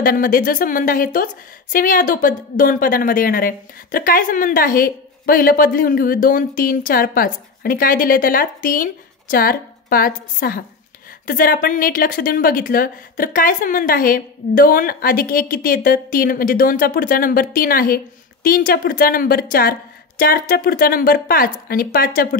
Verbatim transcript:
पदांमध्ये जो संबंध आहे तोच सेम या दो पद दोन पदांमध्ये येणार आहे। तर काय संबंध आहे, पहिलं पद लिहून घेऊ, दोन तीन चार पाच आणि काय दिलंय त्याला तीन चार पाच सहा। तर जर आपण नीट लक्ष देऊन बघितलं तर काय संबंध आहे, दोन अधिक एक किती येतं तीन, म्हणजे दोनचा पुढचा नंबर तीन आहे, तीनच्या पुढचा नंबर चार, चारच्या पुढचा नंबर पाच आणि पाचच्या पुढचा